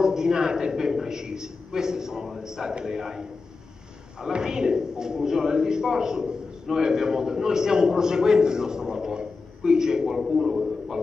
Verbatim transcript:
ordinate e ben precise. Queste sono state le A I. Alla fine, conclusione del discorso, noi, abbiamo, noi stiamo proseguendo il nostro lavoro. Qui c'è qualcuno